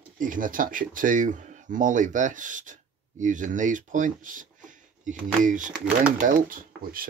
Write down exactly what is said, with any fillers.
You can attach it to MOLLE vest using these points. You can use your own belt, which